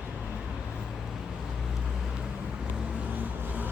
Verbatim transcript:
(no speech)